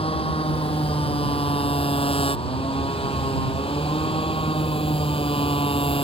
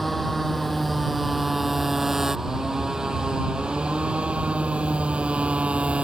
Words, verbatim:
(no speech)